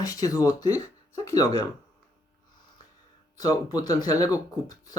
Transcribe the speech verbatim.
piętnaście złotych za kilogram, co u potencjalnego kupca